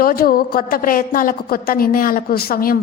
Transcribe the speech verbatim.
రోజు కొత్త ప్రయత్నాలకు, కొత్త నిర్ణయాలకు సమయం